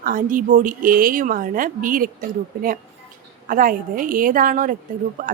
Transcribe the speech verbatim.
Antibody എയുമാണ് B രക്തഗ്രൂപ്പിന്. അതായത് ഏതാണോ രക്തഗ്രൂപ്പ്